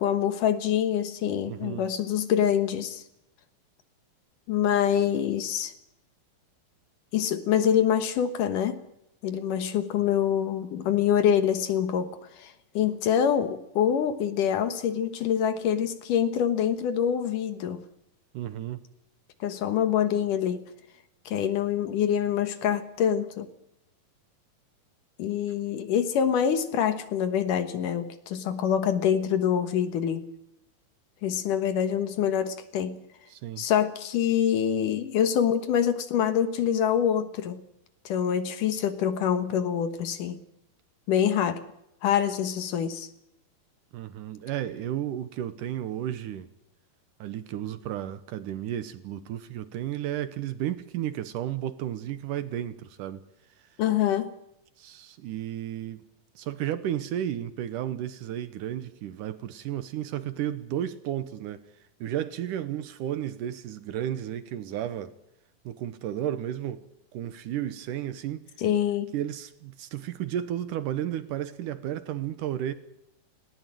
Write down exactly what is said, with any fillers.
com almofadinha, assim. Eu Uhum. gosto dos grandes. Mas isso, mas ele machuca, né? Ele machuca o meu, a minha orelha, assim, um pouco. Então, o ideal seria utilizar aqueles que entram dentro do ouvido. Uhum. Fica só uma bolinha ali, que aí não iria me machucar tanto. E esse é o mais prático, na verdade, né? O que tu só coloca dentro do ouvido ali. Esse, na verdade, é um dos melhores que tem. Sim. Só que eu sou muito mais acostumada a utilizar o outro. Então é difícil eu trocar um pelo outro, assim. Bem raro. Raras exceções. Uhum. É, eu o que eu tenho hoje ali que eu uso pra academia, esse Bluetooth que eu tenho, ele é aqueles bem pequenininho, que é só um botãozinho que vai dentro, sabe? Aham. E só que eu já pensei em pegar um desses aí grande que vai por cima assim, só que eu tenho dois pontos, né? Eu já tive alguns fones desses grandes aí que eu usava no computador, mesmo com fio e sem assim, que Sim. eles, se tu fica o dia todo trabalhando, ele parece que ele aperta muito a orelha.